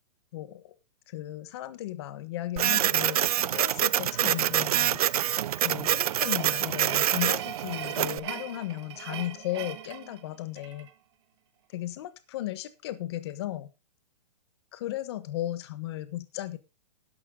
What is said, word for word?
뭐 그 사람들이 막 이야기를 하기를 에스엔에스 때처럼 그 휴대폰이나 이런 전자기기를 활용하면 잠이 더 깬다고 하던데 되게 스마트폰을 쉽게 보게 돼서 그래서 더 잠을 못 자겠